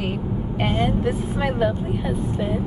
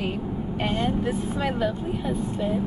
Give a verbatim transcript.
And this is my lovely husband.